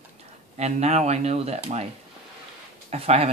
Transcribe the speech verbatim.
And now I know that my, if I have